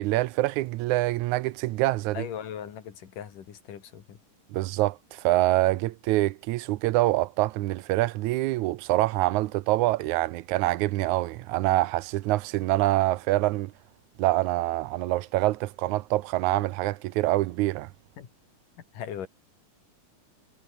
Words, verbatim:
اللي هي الفراخ الج- الناجتس الجاهزة دي. ايوه ايوه، الناجتس الجاهزه دي ستريبس وكده. بالظبط، فجبت كيس وكده وقطعت من الفراخ دي، وبصراحة عملت طبق يعني كان عاجبني قوي. انا حسيت نفسي ان انا فعلا، لا انا انا لو اشتغلت في قناة طبخ انا هعمل حاجات كتير قوي كبيرة. ايوه.